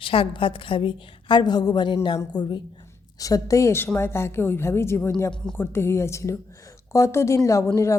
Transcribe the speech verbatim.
শাক ভাত খাবে আর ভগবানের নাম করবে। সত্যই এ সময় তাহাকে ওইভাবেই জীবনযাপন করতে হইয়াছিল। কতদিন লবণের